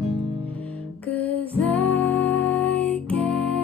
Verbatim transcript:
'Cause I